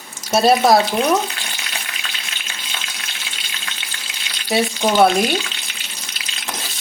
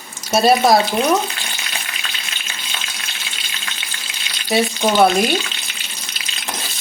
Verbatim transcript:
కరివేపాకు వేసుకోవాలి.